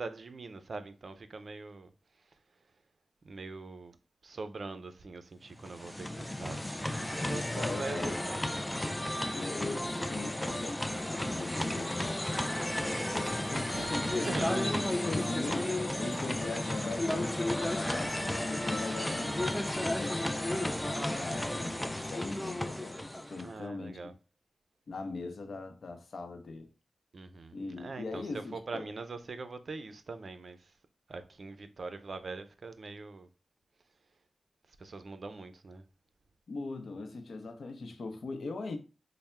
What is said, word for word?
cidades de Minas, sabe? Então fica meio, meio sobrando, assim, eu senti quando eu voltei pro estado. Ah, legal. Na mesa da, da sala dele. Uhum. E, É, e é então se eu isso, for pra tipo, Minas eu sei que eu vou ter isso também, mas aqui em Vitória e Vila Velha fica meio. As pessoas mudam muito, né? mudam. Eu senti exatamente, tipo, eu fui, eu aí